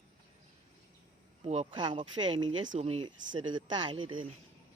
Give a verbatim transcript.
บวบข้างบักแฟงนี่ยายสูมนี่สะดือตายเลยเด้อนี่